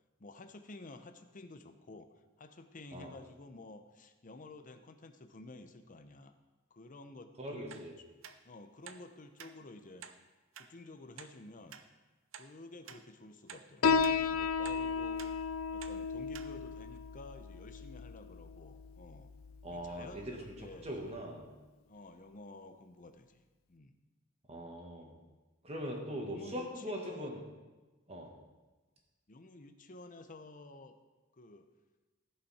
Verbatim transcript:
뭐 핫쇼핑은 핫쇼핑도 좋고 핫쇼핑 해 어, 가지고 뭐 영어로 된 콘텐츠 분명히 있을 거 아니야. 그런 것들 그러겠지. 어 그런 것들 쪽으로 이제 집중적으로 해 주면 그게 그렇게 좋을 수가 없더라고. 시간도 빠르고 약간 동기부여도 되니까 이제 열심히 하려고 그러고 어 그게 어, 애들이 좀 자연스럽게 적극적이구나. 어 영어 공부가 되지. 음. 어, 그러면 또 너 영어 수학도 같은 건, 유치원 어, 영어 유치원에서 그